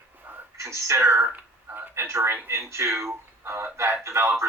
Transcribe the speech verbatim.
uh, consider uh, entering into uh, that developer's